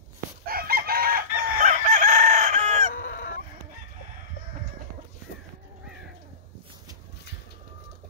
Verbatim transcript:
(no speech)